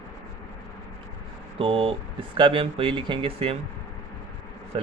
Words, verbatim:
तो इसका भी हम वही लिखेंगे सेम।